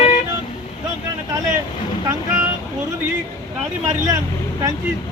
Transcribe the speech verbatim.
येताले तांकां व्हरून ही गाडी मारिल्ल्यान तांची